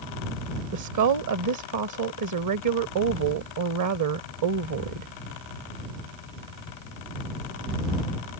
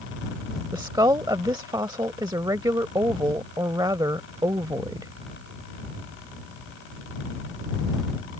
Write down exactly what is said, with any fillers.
The skull of this fossil is a regular oval, or rather, ovoid.